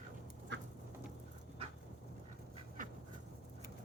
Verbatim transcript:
(no speech)